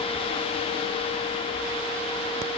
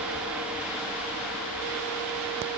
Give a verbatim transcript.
(no speech)